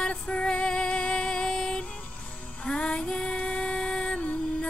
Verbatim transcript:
not afraid. I am